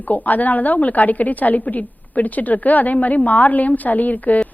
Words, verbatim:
இருக்கும். அதனால தான் உங்களுக்கு அடிக்கடி சளி பிடி பிடிச்சிட்டு இருக்கு. அதே மாதிரி மார்லையும் சளி இருக்கு.